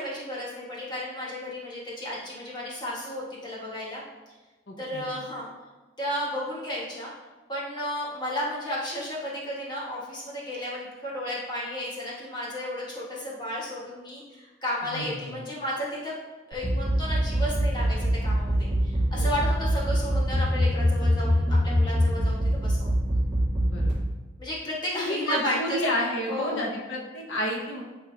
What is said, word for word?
ठेवायची गरज नाही पडली कारण माझ्या घरी म्हणजे त्याची आजी म्हणजे माझी सासू होती त्याला बघायला. तर ओके. अ, हां, त्या बघून घ्यायच्या. पण अ, मला म्हणजे अक्षरशः कधी-कधी ना ऑफिसमध्ये गेल्यावर इतकं डोळ्यात पाणी यायचं ना, की माझं एवढं छोटंसं बाळ सोडून मी कामाला येते. बरोबर. म्हणजे माझं तिथं एक म्हणतो ना जीवच नाही लागायचा त्या कामामध्ये. असं वाटत होतं सगळं सोडून देऊन आपल्या लेकराजवळ जाऊन, आपल्या मुलांजवळ जाऊन तिथं बसावं. बरोबर. म्हणजे एक प्रत्येक ती आईला वाटतं मजबुरी असं आहे. हो हो. ना, ती प्रत्येक आईची